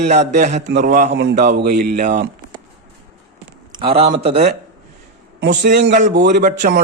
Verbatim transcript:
അദ്ദേഹത്തിന് നിർവാഹമുണ്ടാവുകയില്ല. ആറാമത്തത്, മുസ്ലിങ്ങൾ ഭൂരിപക്ഷമുള്ള